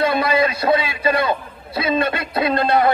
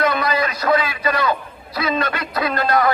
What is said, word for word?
মায়ের শরীর যেন ছিন্ন বিচ্ছিন্ন না হয়।